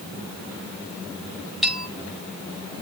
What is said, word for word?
(no speech)